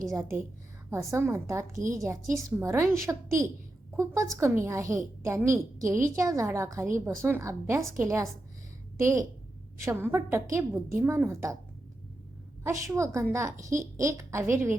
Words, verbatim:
केली जाते. असं म्हणतात की ज्याची स्मरणशक्ती खूपच कमी आहे त्यांनी केळीच्या झाडाखाली बसून अभ्यास केल्यास ते शंभर टक्के बुद्धिमान होतात. अश्वगंधा ही एक आयुर्वेदिक